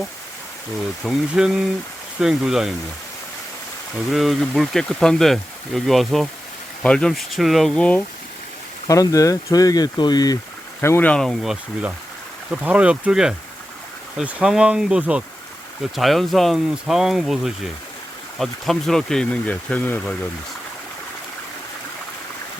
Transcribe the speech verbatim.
그 정신 수행 도장입니다. 어, 그리고 여기 물 깨끗한데 여기 와서 발 좀 씻으려고 하는데 저에게 또 이 행운이 하나 온 것 같습니다. 바로 옆쪽에 아주 상황버섯, 자연산 상황버섯이 아주 탐스럽게 있는 게 제 눈에 발견됐습니다.